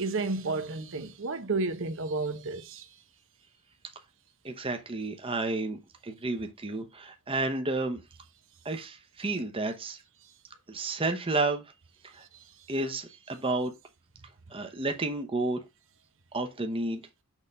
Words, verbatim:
is an important thing. What do you think about this? Exactly, I agree with you. And um, I feel that self love is about uh, letting go of the need